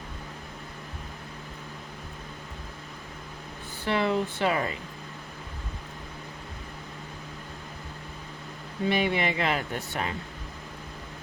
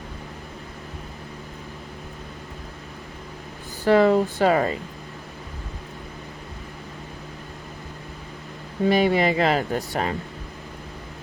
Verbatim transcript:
So sorry. Maybe I got it this time.